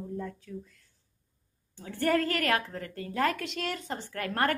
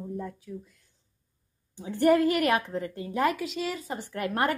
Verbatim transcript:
ሁላችሁ እግዚአብሔር ያክብርልኝ ላይክ ሼር ሰብስክራይብ ማድረግ